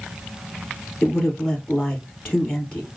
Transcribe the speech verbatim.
it would have left life too empty.